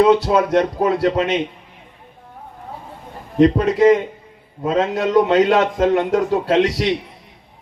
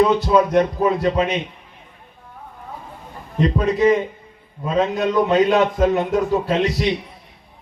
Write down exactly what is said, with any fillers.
దినోత్సవాలు జరుపుకోవాలని చెప్పని ఇప్పటికే వరంగల్లో మహిళా తల్లులందరితో కలిసి